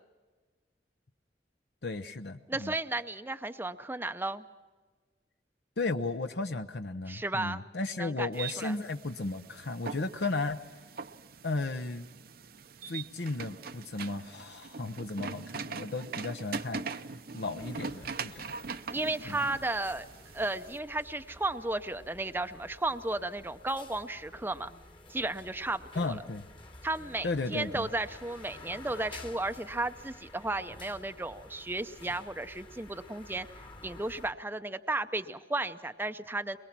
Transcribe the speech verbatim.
对，是的，嗯，那所以呢，你应该很喜欢柯南喽，对，我我超喜欢柯南的，是嗯，吧？但是能我我感觉出来。现在不怎么看，我觉得柯南，呃，最近的不怎么好，不怎么好看，我都比较喜欢看老一点的那种，因为他嗯，的呃，因为他是创作者的那个叫什么，创作的那种高光时刻嘛，基本上就差不多嗯，了。对，他每对对对天都对，在出，每年都在出，而且他自己的话也没有那种学习啊或者是进步的空间，顶多是把他的那个大背景换一下，但是他的